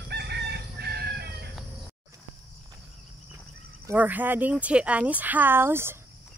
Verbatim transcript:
We're heading to Annie's house.